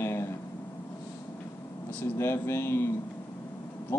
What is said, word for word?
É, vocês devem